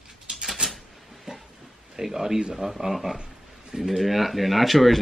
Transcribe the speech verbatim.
Take all these off. Uh-uh. They're not, they're not yours.